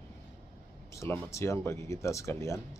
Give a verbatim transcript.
Selamat siang bagi kita sekalian.